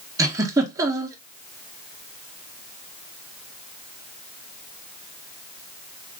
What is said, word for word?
(no speech)